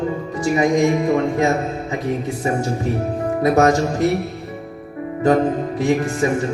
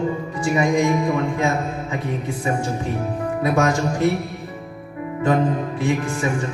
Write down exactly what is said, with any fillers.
jingai ai kawan hia hagi kisam jengpi nang ba jengpi dan dia kisam